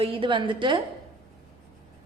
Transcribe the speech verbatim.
இது வந்துட்டு